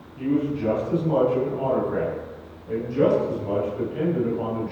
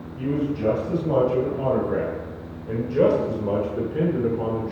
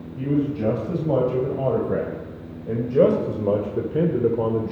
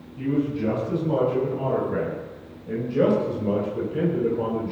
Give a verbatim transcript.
He was just as much of an autocrat and just as much dependent upon the